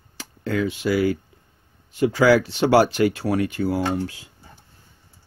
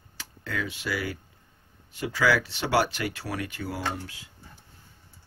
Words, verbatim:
Here's say subtract, it's about say twenty-two ohms.